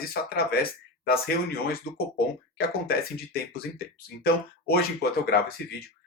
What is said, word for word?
isso através das reuniões do Copom que acontecem de tempos em tempos. Então, hoje, enquanto eu gravo esse vídeo,